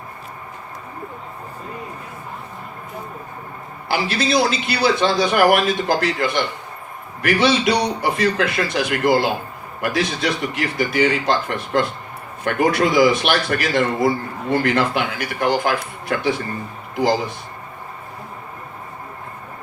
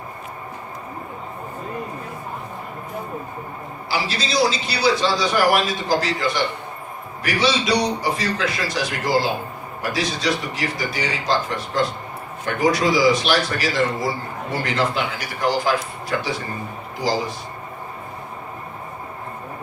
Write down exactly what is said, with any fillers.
I'm giving you only keywords, huh? That's why I want you to copy it yourself. We will do a few questions as we go along, but this is just to give the theory part first, because if I go through the slides again, then it won't, won't be enough time. I need to cover five chapters in two hours.